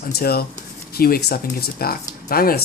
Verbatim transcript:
until he wakes up and gives it back. But I'm going to